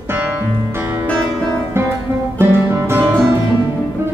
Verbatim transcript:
(no speech)